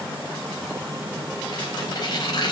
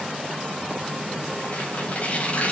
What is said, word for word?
(no speech)